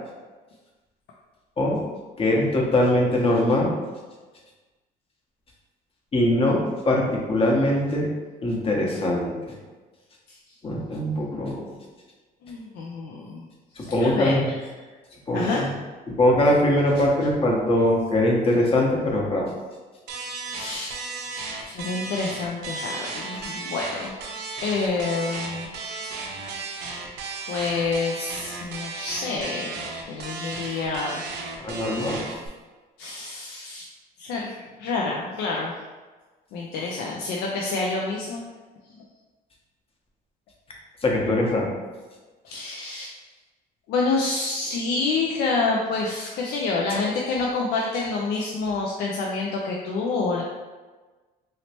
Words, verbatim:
o que es totalmente normal y no particularmente interesante. Bueno, un poco... Supongo que, supongo, supongo que a la primera parte le faltó que era interesante pero raro. Era interesante, raro. Bueno, eh, pues no sé, yo diría... Anormal. Rara, claro. Me interesa, siendo que sea yo mismo. O sea, que tú eres raro. Bueno, sí, pues, qué sé yo, la gente que no comparte los mismos pensamientos que tú, o